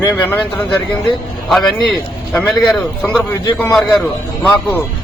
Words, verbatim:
మేము విన్నవించడం జరిగింది. అవన్నీ ఎమ్మెల్యే గారు సుందరపు విజయ్ కుమార్ గారు మాకు